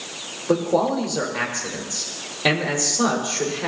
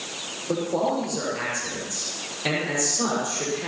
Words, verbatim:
But qualities are accidents, and as such should